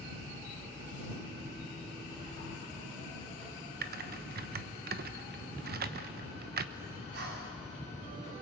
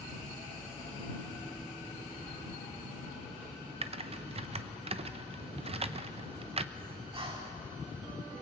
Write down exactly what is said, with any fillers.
(no speech)